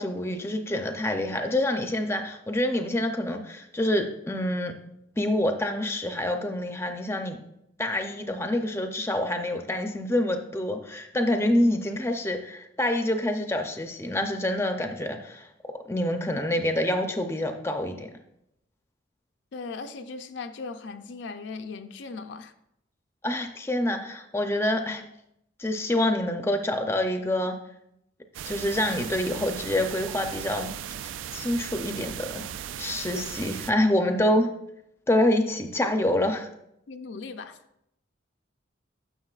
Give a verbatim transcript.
无语，就是卷得太厉害了。就像你现在，我觉得你们现在可能就是嗯，比我当时还要更厉害。你像你大一的话，那个时候至少我还没有担心这么多，但感觉你已经开始大一就开始找实习，那是真的感觉你们可能那边的要求比较高一点。对，而且就现在就业环境越来越严峻了嘛。哎，天呐，我觉得，哎，就希望你能够找到一个，就是让你对以后职业规划比较清楚一点的实习。哎，我们都都要一起加油了。你努力吧。